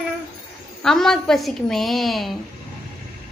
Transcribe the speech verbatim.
அம்மாக்கு பசிக்குமே.